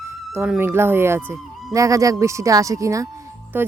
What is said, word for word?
তোমার মেঘলা হয়ে আছে, দেখা যাক বৃষ্টিটা আসে কি না। তো